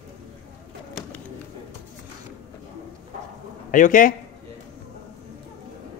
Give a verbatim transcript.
Are you okay?